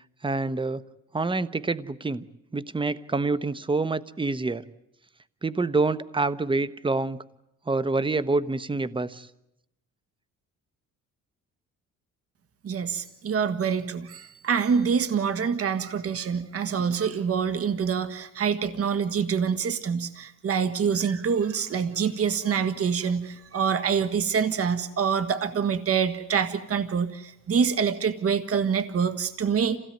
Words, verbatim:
and uh, online ticket booking, which make commuting so much easier. People don't have to wait long or worry about missing a bus. Yes, you are very true. And this modern transportation has also evolved into the high technology driven systems like using tools like G P S navigation or IoT sensors or the automated traffic control, these electric vehicle networks to make